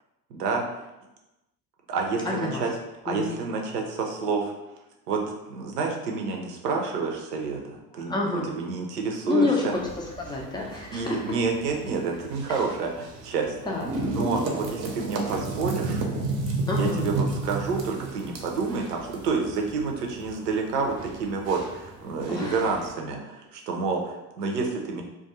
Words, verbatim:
Да? А если Понятно. начать а если Мгм. начать со слов: "Вот, знаешь, ты меня не спрашиваешь совета, ты вроде Ага. бы не Ну, мне уже интересуешься" хочется сказать, да? И нет нет нет, это не хорошая часть. Так. Но вот если ты мне позволишь, я Ага. тебе вот скажу, только ты не подумай там что То есть закинуть очень издалека вот такими вот, э, реверансами, что, мол, но если ты ме